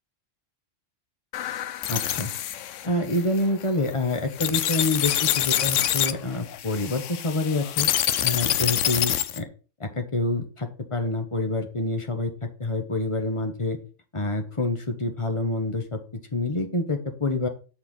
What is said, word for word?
আচ্ছা। আ ইদানিংকালে আ একটা বিষয় আমি দেখতেছি যেটা হচ্ছে আ পরিবার তো সবারই আছে। আ যেহেতু এ একা কেউ থাকতে পারে না। পরিবারকে নিয়ে সবাই থাকতে হয়। পরিবারের মাঝে আ খুনসুটি, ভালো-মন্দ সবকিছু মিলিয়ে কিন্তু একটা পরিবার